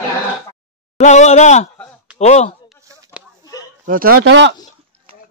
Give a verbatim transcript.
चलो चलो चलो